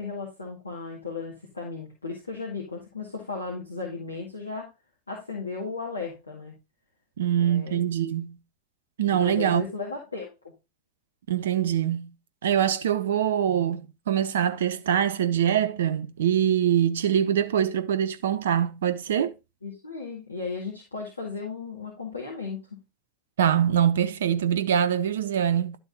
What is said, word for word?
em relação com a intolerância histamínica. Por isso que eu já vi, quando você começou a falar dos alimentos, já acendeu o alerta, né? Hum, É, entendi. Não, mas às legal. vezes leva tempo. Entendi. Aí eu acho que eu vou começar a testar essa dieta e te ligo depois para poder te contar. Pode ser? Isso aí. E aí a gente pode fazer um, um acompanhamento. Tá, não, perfeito. Obrigada, viu, Josiane?